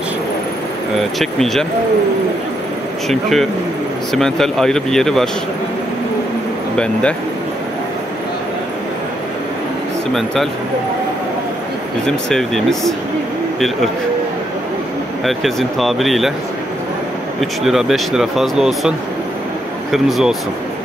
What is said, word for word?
e, çekmeyeceğim. Çünkü Simental ayrı bir yeri var bende. Simental bizim sevdiğimiz bir ırk. Herkesin tabiriyle üç lira beş lira fazla olsun, kırmızı olsun.